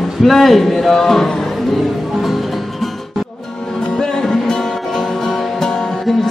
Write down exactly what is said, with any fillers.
Blame it on me.